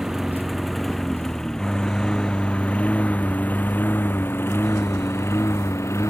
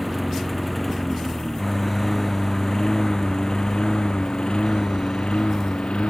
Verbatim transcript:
(no speech)